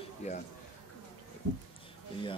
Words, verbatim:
Yeah. Yeah.